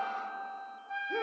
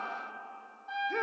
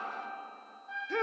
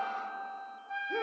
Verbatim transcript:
(no speech)